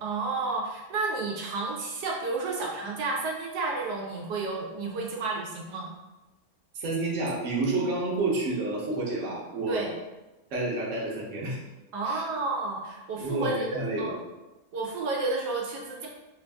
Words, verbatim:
哦，那你长期像比如说小长假、三天假这种，你会有你会计划旅行吗？三天假，比如说刚刚过去的复活节吧，我对，待在家待了三天，哦，我复活节，因为我有点太累了。嗯，我复活节的时候去自驾。